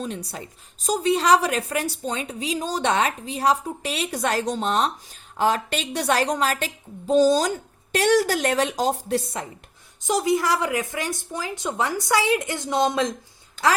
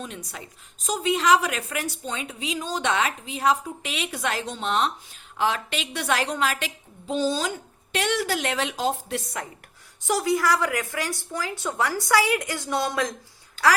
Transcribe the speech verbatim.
inside. So we have a reference point. We know that we have to take zygoma, uh, take the zygomatic bone till the level of this side. So we have a reference point. So one side is normal